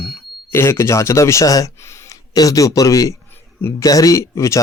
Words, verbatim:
ਇਹ ਇੱਕ ਜਾਂਚ ਦਾ ਵਿਸ਼ਾ ਹੈ। ਇਸ ਦੇ ਉੱਪਰ ਵੀ ਗਹਿਰੀ ਵਿਚਾਰ